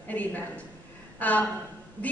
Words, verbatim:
an event. Uh,